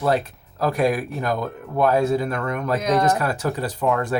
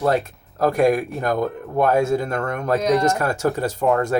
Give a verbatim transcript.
like, okay, you know, why is it in the room? Like, yeah. they just kind of took it as far as they